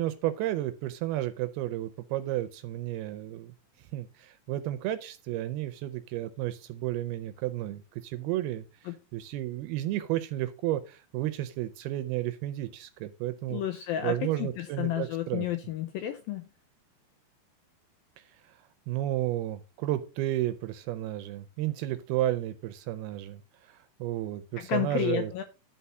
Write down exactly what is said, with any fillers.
успокаивает персонажи, которые вот попадаются мне, хм, в этом качестве, они всё-таки относятся более-менее к одной категории. Вот То есть и из них очень легко вычислить среднее арифметическое, поэтому, Слушай, а возможно, какие всё не так персонажи? Вот мне страшно. очень интересно. Ну, крутые персонажи, интеллектуальные персонажи, вот, А персонажи конкретно?